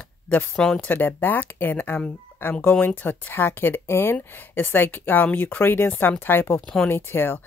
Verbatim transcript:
back, the front to the back, and I'm I'm going to tack it in. It's like um you're creating some type of ponytail.